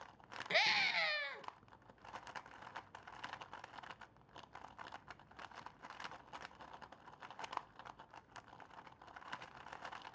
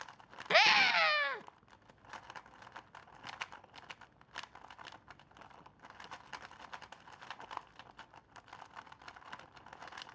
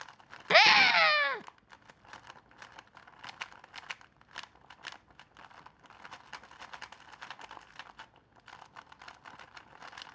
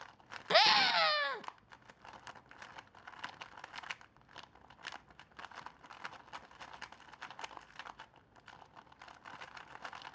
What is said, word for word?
(no speech)